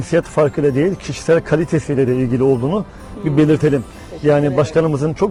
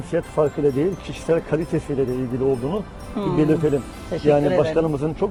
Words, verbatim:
Cinsiyet farkıyla değil, kişisel kalitesiyle de ilgili olduğunu hmm. bir belirtelim. Yani başkanımızın çok